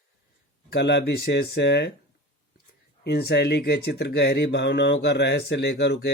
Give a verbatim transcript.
कला विशेष है। इन शैली के चित्र गहरी भावनाओं का रहस्य लेकर उकेरते